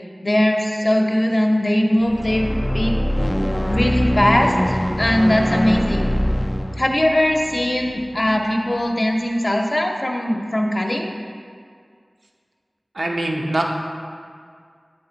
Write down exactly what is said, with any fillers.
They're so good and they move their feet really fast, and that's amazing. Have you ever seen uh, people dancing salsa from from Cali? I mean, not